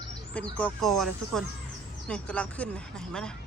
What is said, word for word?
เป็นกอๆเลยทุกคนนี่กำลังขึ้นนะเห็นไหมนะ